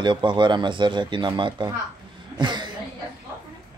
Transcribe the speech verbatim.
Valeu para agora, minhas aqui na maca.